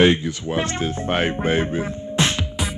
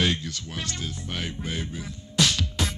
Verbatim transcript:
Vegas, watch this fight, baby.